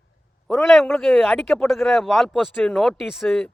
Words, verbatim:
ஒருவேளை உங்களுக்கு அடிக்கப்பட்டிருக்கிற வால் post, notice,